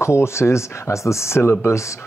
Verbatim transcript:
courses as the syllabus